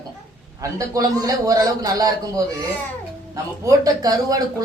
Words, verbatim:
அந்த குழம்புகளே ஓரளவுக்கு நல்லா இருக்கும்போது நம்ம போட்ட கருவாடு